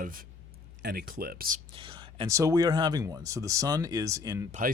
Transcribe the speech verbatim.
an eclipse. And so we are having one. So the sun is in Pisces.